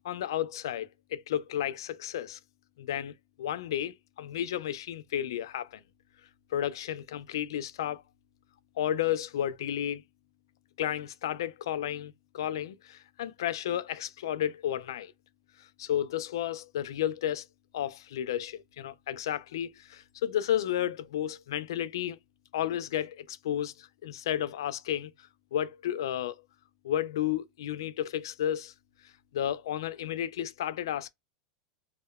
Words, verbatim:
On the outside, it looked like success. Then one day, a major machine failure happened. Production completely stopped, orders were delayed, clients started calling, calling, and pressure exploded overnight. So this was the real test of leadership, you know, exactly. So this is where the boss mentality always get exposed. Instead of asking what to, uh, what do you need to fix this, the owner immediately started asking